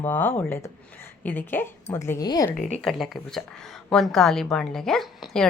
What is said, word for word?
ತುಂಬ ಒಳ್ಳೆಯದು. ಇದಕ್ಕೆ ಮೊದಲಿಗೆ ಎರಡು ಇಡಿ ಕಡಲೆಕಾಯಿ ಬೀಜ, ಒಂದು ಖಾಲಿ ಬಾಣಲೆಗೆ ಎರಡು